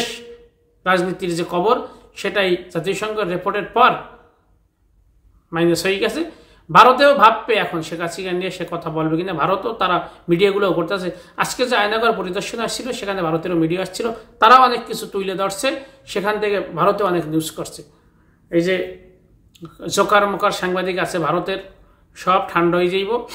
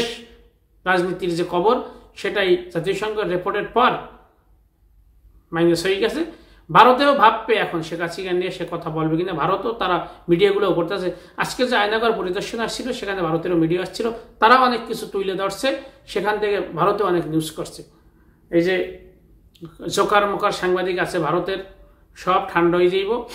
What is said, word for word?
রাজনীতির যে কবর সেটাই জাতিসংঘের রিপোর্টের পর মাইনাস হয়ে গেছে। ভারতেও ভাববে এখন শেখ হাসিনা নিয়ে সে কথা বলবে কিনা, ভারতও তারা মিডিয়াগুলোও করতেছে। আজকে যে আয়নাগর পরিদর্শন আসছিল সেখানে ভারতেরও মিডিয়া আসছিল, তারা অনেক কিছু তুলে ধরছে, সেখান থেকে ভারতে অনেক নিউজ করছে। এই যে জোকার মোকার সাংবাদিক আছে ভারতের, সব ঠান্ডা হয়ে যাইব।